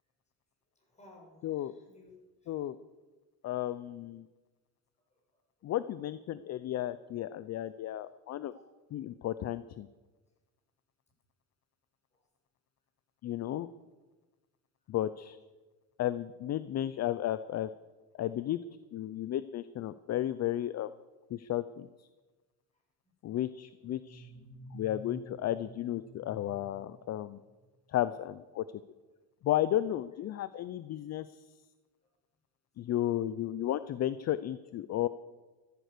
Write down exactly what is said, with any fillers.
So, so um, what you mentioned earlier, they are, they are, they are one of the important thing. You know, but I've made mention. I've, I've, I've I believed you. You made mention of very, very um, crucial things, which which we are going to add it, you know, to our um tabs and whatever. But I don't know. Do you have any business you you, you want to venture into, or